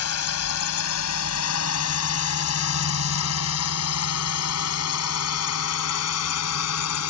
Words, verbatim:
(no speech)